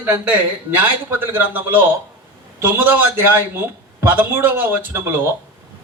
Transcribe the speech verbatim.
ఏంటంటే న్యాయాధిపతుల గ్రంథంలో తొమ్మిదవ అధ్యాయము పదమూడవ వచనములో